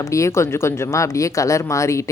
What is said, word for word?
அப்படியே கொஞ்சம் கொஞ்சமாக அப்படியே கலர் மாறிக்கிட்டே